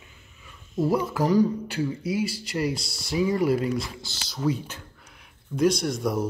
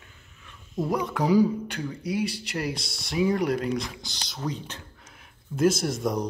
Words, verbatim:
Welcome to East Chase Senior Living's suite. This is the